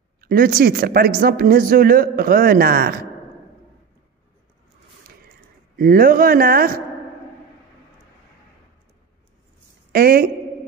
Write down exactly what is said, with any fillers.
Le titre, par exemple, Nezo le renard. Le renard est